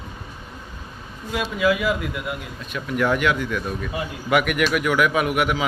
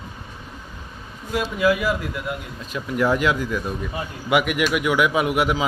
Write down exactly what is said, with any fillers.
ਪੂਰੇ ਪੰਜਾਹ ਹਜ਼ਾਰ ਦੀ ਦੇ ਦਾਂਗੇ। ਅੱਛਾ ਪੰਜਾਹ ਹਜ਼ਾਰ ਦੀ ਦੇ ਦੋਗੇ। ਹਾਂਜੀ। ਬਾਕੀ ਜੇ ਕੋਈ ਜੋੜਾ ਹੀ ਪਾਲੂਗਾ ਤੇ